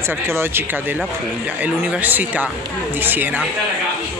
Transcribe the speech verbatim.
archeologica della Puglia e l'Università di Siena.